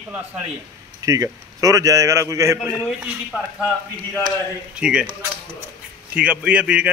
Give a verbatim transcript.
Plus वाली है। ठीक है सो जाएगा कोई कहे ये चीज की परखा भी हीरा है। ठीक है ठीक है ये